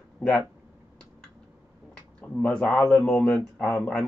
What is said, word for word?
that Mazala moment. Um, I'm